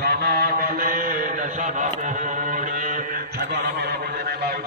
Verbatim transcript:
Sama bale dasana bohore, sagar amar bojane bau